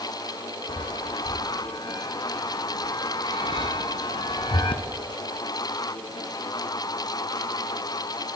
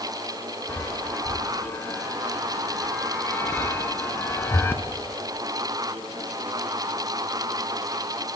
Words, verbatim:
(no speech)